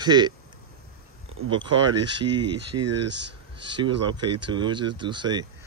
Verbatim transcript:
Pitt, Bacardi, she she just she was okay too. It was just Douce.